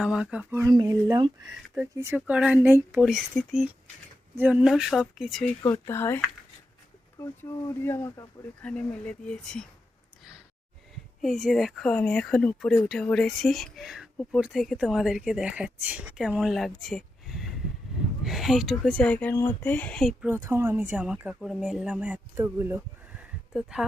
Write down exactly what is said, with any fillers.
জামা কাপড় মেললাম, তো কিছু করার নেই, পরিস্থিতির জন্য সব কিছুই করতে হয়। প্রচুর জামা কাপড় এখানে মেলে দিয়েছি। এই যে দেখো, আমি এখন উপরে উঠে পড়েছি, উপর থেকে তোমাদেরকে দেখাচ্ছি কেমন লাগছে। এইটুকু জায়গার মধ্যে এই প্রথম আমি জামা কাপড় মেললাম এতগুলো। তো থাক।